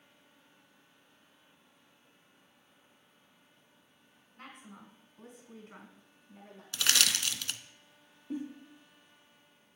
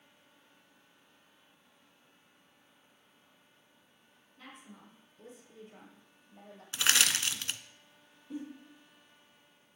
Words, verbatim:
Maximum, blissfully drunk, never left.